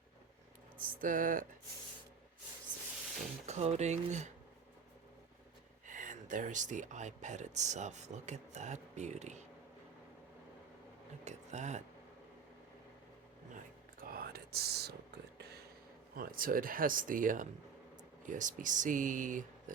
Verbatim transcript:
It's the coating. And there's the iPad itself. Look at that beauty. Look at that. My God, it's so good. Alright, so it has the um, U S B C, the